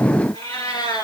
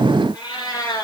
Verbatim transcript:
(no speech)